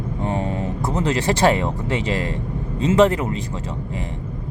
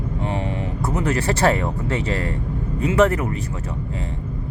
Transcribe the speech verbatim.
어 그분도 이제 새 차예요. 근데 이제 윙바디를 올리신 거죠. 예.